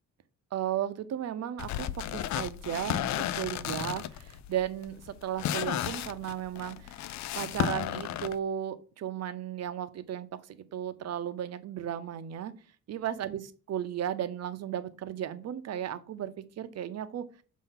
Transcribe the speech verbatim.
Eee, waktu itu memang aku fokus aja untuk kuliah, dan setelah kuliah pun karena memang pacaran itu cuman yang waktu itu yang toxic itu terlalu banyak dramanya, jadi pas habis kuliah dan langsung dapat kerjaan pun kayak aku berpikir kayaknya aku